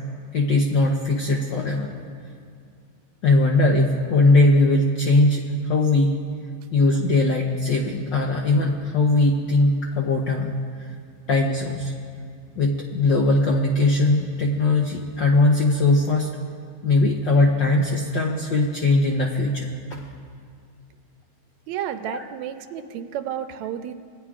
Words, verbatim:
it is not fixed forever. I wonder if one day we will change how we use daylight saving or even how we think about our time zones. With global communication technology advancing so fast, maybe our time systems will change in the future. Yeah, that makes me think about how the